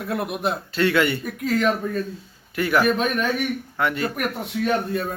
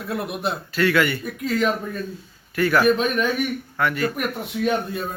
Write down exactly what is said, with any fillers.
Kilo ਦੁੱਧ ਹੈ। ਠੀਕ ਹੈ ਜੀ। ਇੱਕੀ ਹਜ਼ਾਰ ਰੁਪਏ ਜੀ। ਠੀਕ ਆ। ਜੇ ਬਾਈ ਰਹਿ ਗਈ ਹਾਂਜੀ ਪਚੱਤਰ ਅੱਸੀ ਹਜ਼ਾਰ ਦੀ ਹੈ।